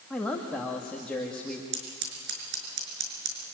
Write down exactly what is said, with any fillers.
I love bells and Jerry Sweet.